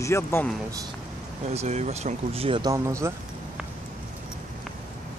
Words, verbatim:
Giardano's. There's a restaurant called Giardano's there.